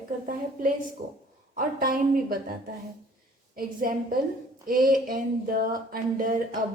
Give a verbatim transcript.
करता है प्लेस को और टाइम भी बताता है। Example, A and the, under, अब,